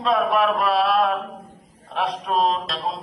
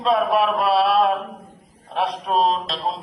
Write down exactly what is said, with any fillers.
বারবার রাষ্ট্র এখন